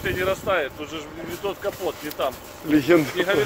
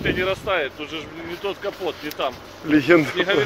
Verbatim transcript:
Не растает, уже не тот капот, не там. Легенда.